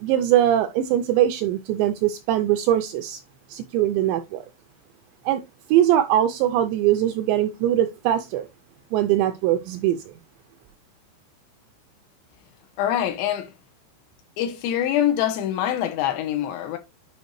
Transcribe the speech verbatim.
gives a incentivation to them to spend resources securing the network. And fees are also how the users will get included faster when the network is busy. All right, and Ethereum doesn't mind like that anymore, right?